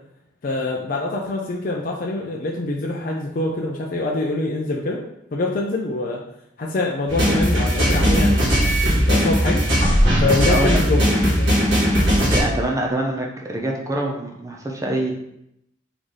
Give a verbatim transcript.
فبعد قطع خمس سنين كده متعرف عليهم، لقيتهم بينزلوا حجز جوه كده مش عارف ايه، وقعدوا يقولوا لي انزل كده، فجربت انزل وحاسس الموضوع يعني اتمنى اتمنى انك رجعت الكوره وما حصلش اي